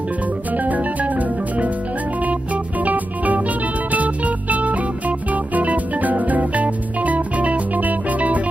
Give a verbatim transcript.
(no speech)